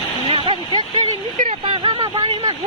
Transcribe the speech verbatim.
આપણે વિશેષ નીકળે પાછામાં પાણીમાં